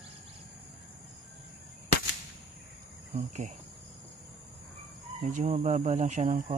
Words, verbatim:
Okay. Medyo mababa lang siya ng